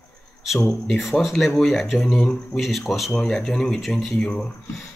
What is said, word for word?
So the first level you are joining, which is course one, you are joining with twenty euro.